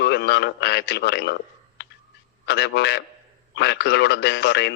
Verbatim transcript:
എന്നാണ് ആയത്തിൽ പറയുന്നത്. അതേപോലെ മലക്കുകളോട് അദ്ദേഹം പറയുന്നത്